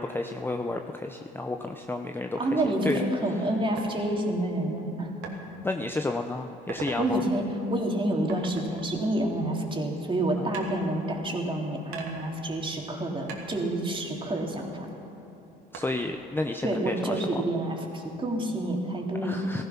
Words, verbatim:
不开心，我也会玩不开心，然后我可能希望每个人都开心。啊，那你就是很 N F J 型的人。那你是什么呢？也是一样吗？我以前我以前有一段时间是 E N F J， 所以我大概能感受到你 I N F J 时刻的这一时刻的想法。所以，那你现在变成了什么？对，我就是 E N F P， 恭喜你猜对了。